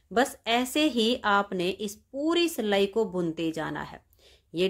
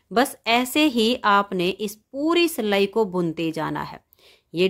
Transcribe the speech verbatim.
बस ऐसे ही आपने इस पूरी सिलाई को बुनते जाना है। ये